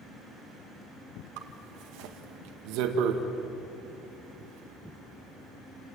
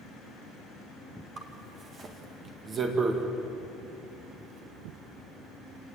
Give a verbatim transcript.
Zipper.